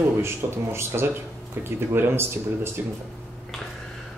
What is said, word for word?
Что ты можешь сказать, какие договоренности были достигнуты?